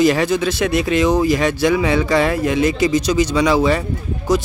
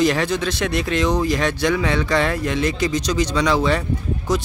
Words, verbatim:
यह जो दृश्य देख रहे हो यह जल महल का है। यह लेक के बीचों बीच बना हुआ है। कुछ